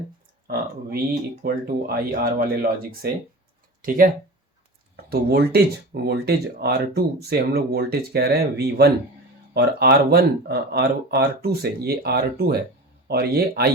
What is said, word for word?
We equal to I R वाले logic से, ठीक है। तो वोल्टेज वोल्टेज आर टू से हम लोग वोल्टेज कह रहे हैं वी वन, और are one are are to से ये आर टू है और ये आई